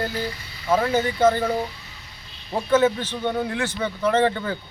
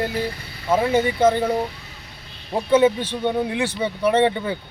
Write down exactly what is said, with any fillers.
ಅರಣ್ಯ ಅಧಿಕಾರಿಗಳು ಒಕ್ಕಲೆಬ್ಬಿಸುವುದನ್ನು ನಿಲ್ಲಿಸಬೇಕು, ತಡೆಗಟ್ಟಬೇಕು.